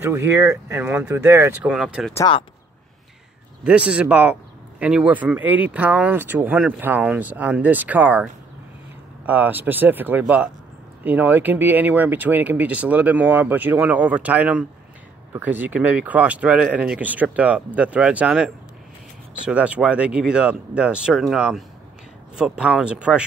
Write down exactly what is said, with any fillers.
through here and one through there. It's going up to the top. This is about anywhere from eighty pounds to one hundred pounds on this car uh, specifically, but you know, it can be anywhere in between. It can be just a little bit more, but you don't want to over tighten them because you can maybe cross thread it and then you can strip the, the threads on it. So that's why they give you the, the certain um, foot pounds of pressure.